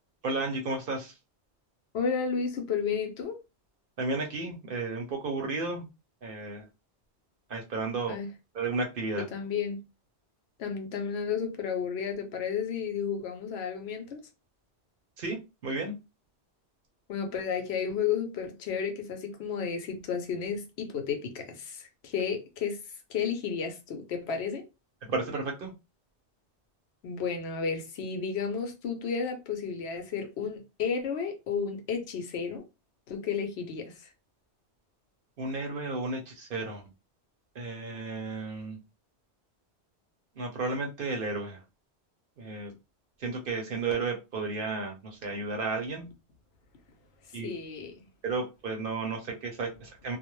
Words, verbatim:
Hola Angie, ¿cómo estás? Hola Luis, súper bien. ¿Y tú? También aquí, eh, un poco aburrido, eh, ah, esperando Ay, hacer una yo actividad. también. También, también ando súper aburrida. ¿Te parece si, si jugamos a algo mientras? Sí, muy bien. Bueno, pues aquí hay un juego súper chévere que es así como de situaciones hipotéticas. ¿Qué, qué, es- qué elegirías tú? ¿Te parece? ¿Me parece perfecto? Bueno, a ver, si digamos tú tuvieras la posibilidad de ser un héroe o un hechicero, ¿tú qué elegirías? ¿Un héroe o un hechicero? Eh, no, probablemente el héroe. Eh, Siento que siendo héroe podría, no sé, ayudar a alguien, y, Sí. pero pues no, no sé qué exa- exactamente